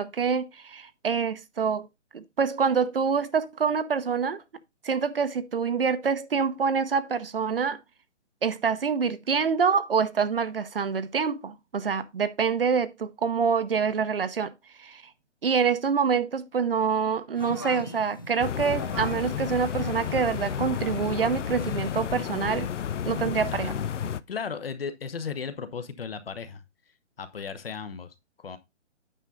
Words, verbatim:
que esto, pues cuando tú estás con una persona, siento que si tú inviertes tiempo en esa persona, ¿estás invirtiendo o estás malgastando el tiempo? O sea, depende de tú cómo lleves la relación. Y en estos momentos, pues no, no sé, o sea, creo que a menos que sea una persona que de verdad contribuya a mi crecimiento personal, no tendría pareja. Claro, eh, de- ese sería el propósito de la pareja, apoyarse ambos. co-